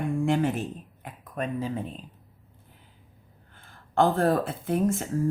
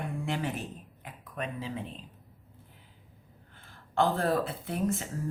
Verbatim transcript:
equanimity, equanimity. Although things